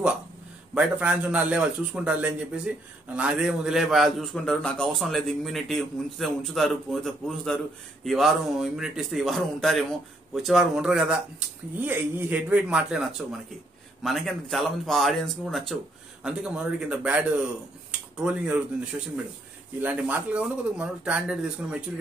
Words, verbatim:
బయట ఫ్యాన్స్ ఉన్నారులే వాళ్ళు చూసుకుంటారులే అని చెప్పేసి నాదే ముందులే వాళ్ళు చూసుకుంటారు, నాకు అవసరం లేదు ఇమ్యూనిటీ, ఉంచితే ఉంచుతారు, పోతే పూస్తారు, ఈ వారం ఇమ్యూనిటీ ఇస్తే ఈ వారం ఉంటారేమో, వచ్చే వారం ఉండరు కదా, ఈ ఈ హెడ్ వెయిట్ మాటలే నచ్చవు మనకి మనకి చాలా మంది ఆడియన్స్ కూడా నచ్చవు. అందుకే మనోడికి ఇంత బ్యాడ్ ట్రోలింగ్ జరుగుతుంది సోషల్ మీడియా. ఇలాంటి మాటలు కాకుండా కొద్దిగా మనోడు స్టాండర్డ్ తీసుకుని మెచ్యూరిటీ